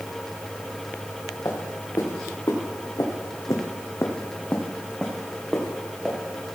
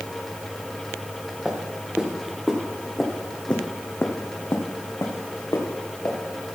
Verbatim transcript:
(no speech)